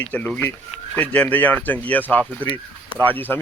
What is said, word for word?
ਚੱਲੂਗੀ ਤੇ ਜਿੰਦ ਜਾਨ ਚੰਗੀ ਆ, ਸਾਫ਼ ਸੁਥਰੀ ਰਾਜੀ ਸਮਝ